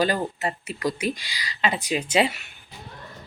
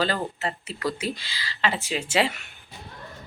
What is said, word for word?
പോലെ തത്തിപ്പൊത്തി അടച്ചു വെച്ചേ.